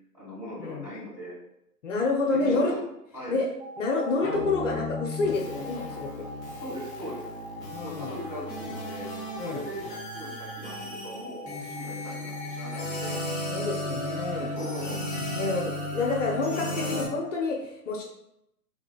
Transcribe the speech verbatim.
あの、ものではうん。ないので、なるほどね、のり、電車のはい。で、なる乗るところがなんか薄いですもんね、すごく。そうですそうです。うん。またそれが薄いので、うん。それで夜先走るともう耳が痛くなってしゃあないので、そうですよね。そうそうそう。うん。いや、だから本格的にほんとに、もうし